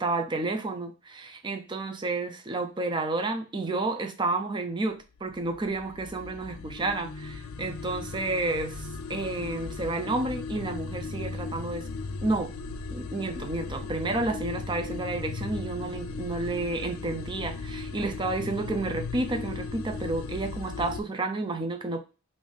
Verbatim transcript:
estaba el teléfono. Entonces la operadora y yo estábamos en mute porque no queríamos que ese hombre nos escuchara. Entonces eh, se va el hombre y la mujer sigue tratando de... No, miento, miento. Primero la señora estaba diciendo la dirección y yo no le, no le entendía. Y le estaba diciendo que me repita, que me repita, pero ella como estaba susurrando, imagino que no